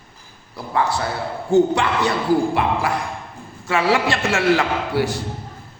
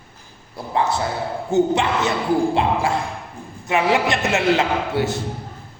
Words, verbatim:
Kepak saya, gubak ya gubak lah, kelelep ya kelelep wis.